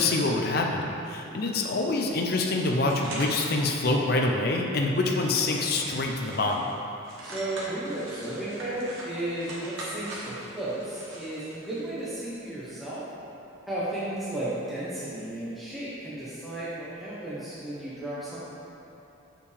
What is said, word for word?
see what would happen. And it's always interesting to watch which things float right away and which ones sink straight to the bottom. So when you're observing things is what sinks or floats is a good way to see for yourself how things like density and shape can decide what happens when you drop something.